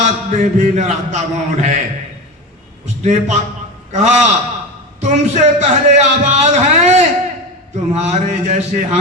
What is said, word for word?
में भी न रहता मौन है। उसने कहा तुमसे पहले आबाद हैं, तुम्हारे जैसे हम